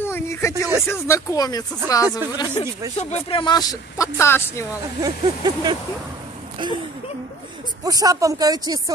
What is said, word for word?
Не хотелось ознакомиться сразу, чтобы прямо аж поташнивало. С пушапом, короче,